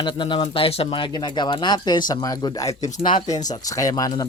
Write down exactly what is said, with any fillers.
Hanap na naman tayo sa mga ginagawa natin, sa mga good items natin, at sa kayamanan ng